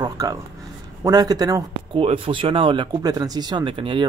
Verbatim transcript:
enroscado. Una vez que tenemos fusionado la cúpula de transición de cañería